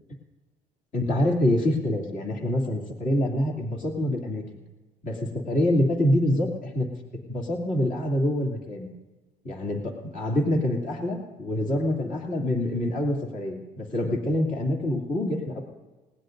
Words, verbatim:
انت عارف هي في اختلاف، يعني احنا مثلا السفريه اللي قبلها اتبسطنا بالاماكن، بس السفريه اللي فاتت دي بالظبط احنا اتبسطنا بالقعده جوه المكان. يعني اتب- قعدتنا كانت احلى وهزارنا كان احلى من من اول سفريه، بس لو بتتكلم كاماكن وخروج احنا